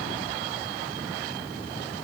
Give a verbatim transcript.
(no speech)